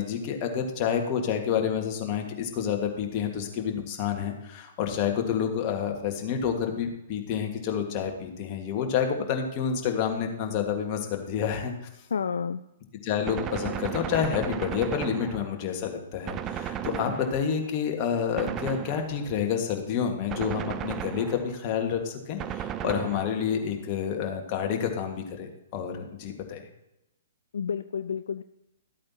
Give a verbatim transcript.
जी कि अगर चाय को चाय के बारे में ऐसा सुना है कि इसको ज़्यादा पीते हैं तो इसके भी नुकसान हैं और चाय को तो लोग अ, फ़ैसिनेट होकर भी पीते हैं कि चलो चाय पीते हैं ये वो चाय को पता नहीं क्यों इंस्टाग्राम ने इतना ज़्यादा फ़ेमस कर दिया है हाँ। कि चाय लोग पसंद करते हैं और चाय है भी बढ़िया पर लिमिट में मुझे ऐसा लगता है। तो आप बताइए कि अ, क्या क्या ठीक रहेगा सर्दियों में जो हम अपने गले का भी ख़्याल रख सकें और हमारे लिए एक अ, काढ़े का काम भी करे? और जी बताइए। बिल्कुल, बिल्कुल।